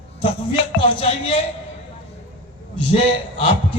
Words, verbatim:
तकवीयत पहुंचाइए। ये आपकी